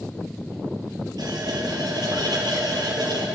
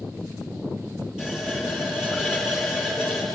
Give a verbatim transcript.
(no speech)